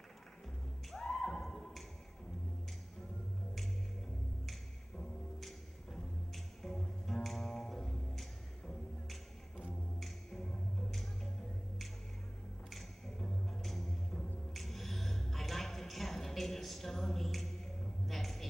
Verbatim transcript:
I'd like to tell a little story that's been